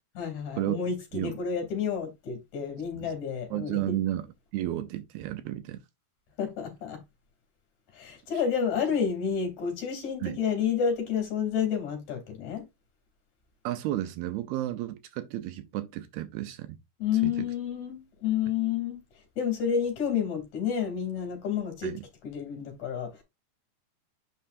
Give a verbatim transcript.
はいはい。これを思いつきでこれをやってみようって言って、みんなで、あ、じゃあみんな、いいよって言ってやるみたいな。じゃあでもある意味、こう中心的はい。なリーダー的な存在でもあったわけね。あ、そうですね。僕はどっちかっていうと引っ張っていくタイプでしたね。うーついていく。ん、うーん。でもそれに興味持ってね、みんな仲間がつはい。いてきてくれるんだから、